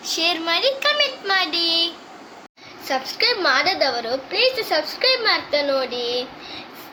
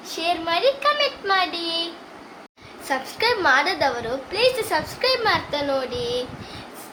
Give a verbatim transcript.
Share ಮಾಡಿ, comment ಮಾಡಿ. Subscribe ಮಾಡದವರು please subscribe ಮಾಡ್ತಾ ನೋಡಿ.